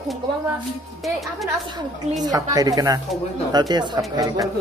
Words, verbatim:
khủng có bao giờ thế áp nó sẽ không clean sập hay đi cái nào tao tiếc sập hay đi cái